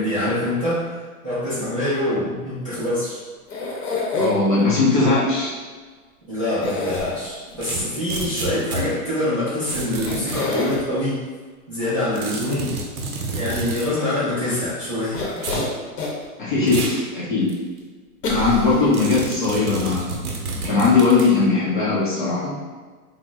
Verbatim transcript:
دي، عارف انت تقعد تسمع لها يوم ما بتخلصش. اه والله بس ما بتزهقش. لا ما بلاش، بس في شوية حاجات كده لما تحس إن الموسيقى طولت أوي زيادة عن اللزوم، يعني غصب عنك بتزهق شوية. اكيد اكيد. انا عن- برضه الحاجات الصغيره، انا كان عندي والدي كان بيحبها قوي الصراحه.